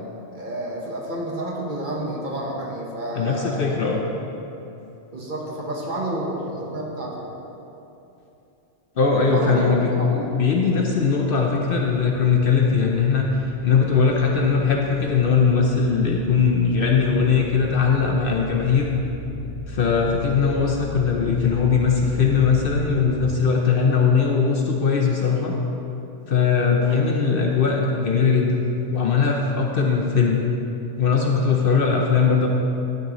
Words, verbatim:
آآ في الأفلام بتاعته بيغنّوا طبعًا أغانيه ف نفس الفكرة آه. بالضبط، فباسمع له الأغنية بتاعته. آه، أيوه فعلًا، هو بي بيدّي نفس النقطة على فكرة اللي كنا بنتكلّم فيها، إن إحنا إن أنا كنت باقول لك حتى إن أنا باحب فكرة إن هو الممثل يكون يغني أغنية كده تعلّق مع الجماهير، ففكرة إن هو أصلًا كنا ب كان هو بيمثّل فيلم مثلًا وفي نفس الوقت غنّى أغنية وصوته كويس بصراحة، فبيعمل الأجواء جميلة جدًا، وعملها في أكتر من فيلم، وأنا أصلًا كنت باتفرّج له على أفلام برضه